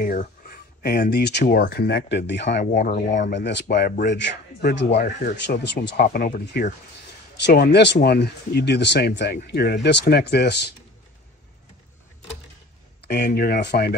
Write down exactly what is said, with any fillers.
here. And these two are connected, the high water alarm and this, by a bridge, bridge wire here. So this one's hopping over to here. So on this one, you do the same thing. You're going to disconnect this, and you're going to find out.